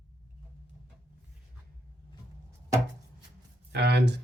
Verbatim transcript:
And